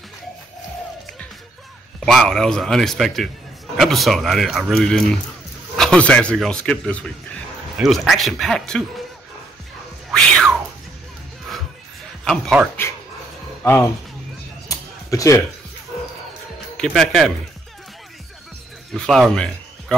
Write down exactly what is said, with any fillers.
Wow, that was an unexpected episode. I did. I really didn't. I was actually gonna skip this week. And it was action packed too. Whew. I'm parched. Um, but yeah, get back at me. The Flower Man.